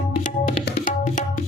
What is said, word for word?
(no speech)